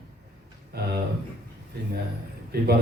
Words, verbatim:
പിന്നെ